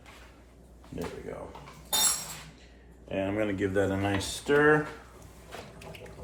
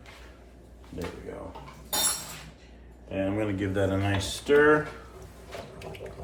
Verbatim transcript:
There we go. And I'm gonna give that a nice stir.